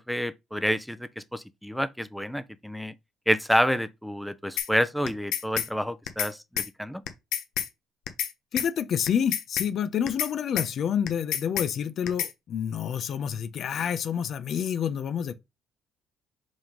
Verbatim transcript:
eh, podría decirte que es positiva, que es buena, que tiene él sabe de tu de tu esfuerzo y de todo el trabajo que estás dedicando? Fíjate que sí, sí, bueno, tenemos una buena relación, de de debo decírtelo, no somos así que, ay, somos amigos, nos vamos de